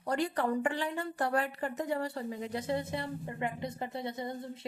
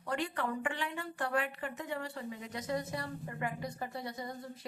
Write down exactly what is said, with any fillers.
और ये counter line हम तब ऐड करते हैं जब हमें समझ में गए, जैसे जैसे हम प्रैक्टिस करते हैं, जैसे जैसे हम